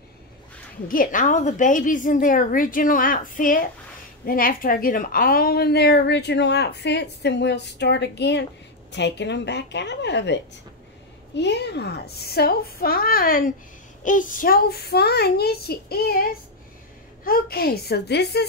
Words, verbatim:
getting all the babies in their original outfit. Then after I get them all in their original outfits, then we'll start again taking them back out of it. Yeah, so fun. It's so fun. Yes, it is. Okay, so this is